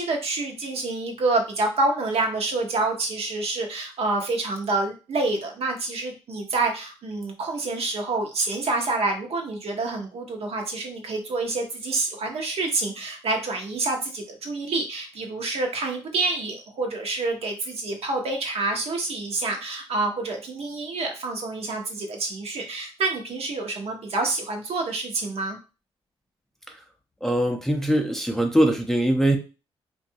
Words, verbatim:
的去进行一个比较高能量的社交，其实是，呃，非常的累的。那其实你在，嗯，空闲时候闲暇下来，如果你觉得很孤独的话，其实你可以做一些自己喜欢的事情，来转移一下自己的注意力。比如是看一部电影，或者是给自己泡杯茶休息一下，啊，或者听听音乐，放松一下自己的情绪。那你平时有什么比较喜欢做的事情吗？呃，平时喜欢做的事情，因为